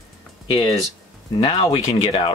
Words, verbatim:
is now we can get out